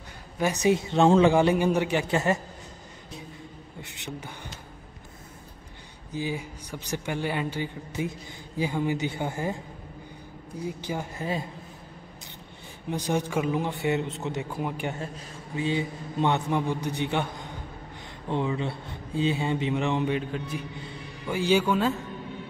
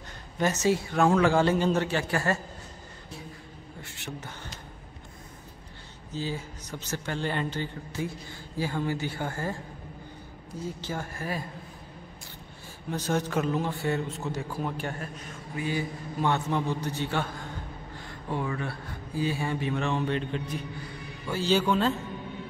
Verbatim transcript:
वैसे ही राउंड लगा लेंगे अंदर क्या क्या है। शब्द ये सबसे पहले एंट्री करती ये हमें दिखा है, ये क्या है मैं सर्च कर लूँगा फिर उसको देखूँगा क्या है। और ये महात्मा बुद्ध जी का, और ये हैं भीमराव अम्बेडकर जी। और ये कौन है?